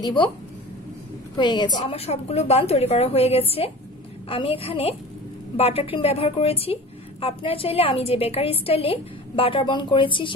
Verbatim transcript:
দিব। হয়ে গেছে, আমার সবগুলো বান তৈরি করা হয়ে গেছে। আমি এখানে বাটার ক্রিম ব্যবহার করেছি। আপনারা চাইলে আমি যে বেকারি স্টাইলে বাটার বান করেছি